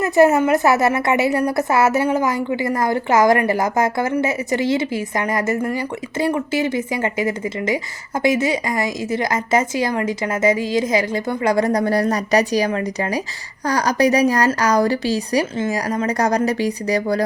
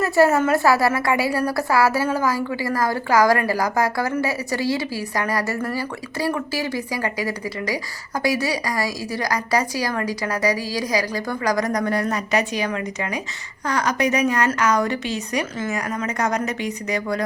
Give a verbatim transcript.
എന്ന് വെച്ചാൽ നമ്മൾ സാധാരണ കടയിൽ നിന്നൊക്കെ സാധനങ്ങൾ വാങ്ങിക്കൊണ്ടിരിക്കുന്ന ആ ഒരു കവർ ഉണ്ടല്ലോ, അപ്പോൾ ആ കവറിൻ്റെ ചെറിയൊരു പീസാണ്. അതിൽ നിന്ന് ഞാൻ ഇത്രയും കുട്ടിയൊരു പീസ് ഞാൻ കട്ട് ചെയ്തെടുത്തിട്ടുണ്ട്. അപ്പോൾ ഇത് ഇതൊരു അറ്റാച്ച് ചെയ്യാൻ വേണ്ടിയിട്ടാണ്, അതായത് ഈ ഒരു ഹെയർ ക്ലിപ്പും ഫ്ലവറും തമ്മിലൊന്ന് അറ്റാച്ച് ചെയ്യാൻ വേണ്ടിയിട്ടാണ്. അപ്പോൾ ഇതാ ഞാൻ ആ ഒരു പീസ് നമ്മുടെ കവറിൻ്റെ പീസ് ഇതേപോലെ